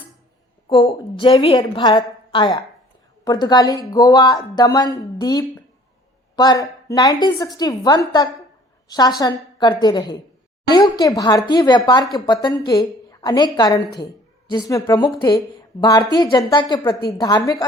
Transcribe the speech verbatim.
को जेवियर भारत आया। पुर्तगाली गोवा, दमन द्वीप पर उन्नीस सौ इकसठ तक शासन करते रहे। युग के भारतीय व्यापार के पतन के अनेक कारण थे, जिसमें प्रमुख थे भारतीय जनता के प्रति धार्मिक